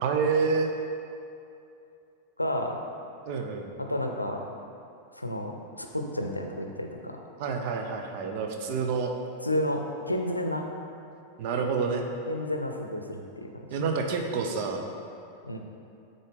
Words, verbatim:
あえが、ー、うんうん。なかなか、その、スポットじゃないと思ったりとか、はいはいはいはい。な普通の、普通の健全な、なるほどね。健全な生活をするっていう感いや、じ。なんか結構さ、うん。